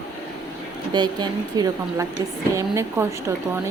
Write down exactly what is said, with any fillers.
দেখেন কীরকম লাগতেছে, এমনি কষ্ট তো অনেক